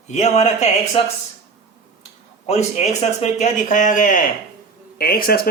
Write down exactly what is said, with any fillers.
ये हमारा क्या एक्स अक्ष, और इस एक्स अक्ष पे क्या दिखाया गया है, एक्स अक्ष